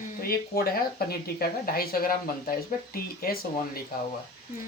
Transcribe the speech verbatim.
तो ये कोड है पनीर टिक्का का, ढाई सौ ग्राम बनता है, इस पर टी एस वन लिखा हुआ है।